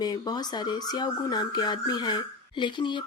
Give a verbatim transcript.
में बहुत सारे सियाओगू नाम के आदमी हैं, लेकिन ये